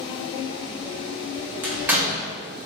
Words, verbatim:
(no speech)